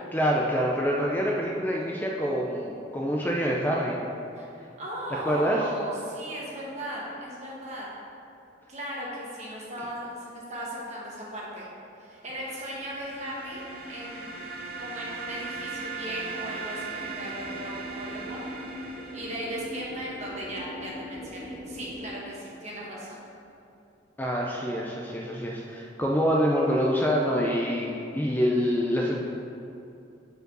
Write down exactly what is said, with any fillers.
Claro, claro, pero en realidad la película inicia con, con un sueño de Harry. ¿Te acuerdas? Oh, sí, es verdad, es verdad. Claro que sí, no estaba, me estaba saltando esa parte. Era el sueño de Harry en, como en un edificio viejo o algo así, no, no recuerdo. Y de ahí despierta en donde ya, ya te mencioné. Sí, claro que sí, tienes razón. Así es, así es, así es. Como Voldemort lo usa, ¿no? Y, y el, las